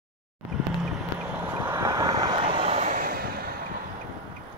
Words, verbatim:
(no speech)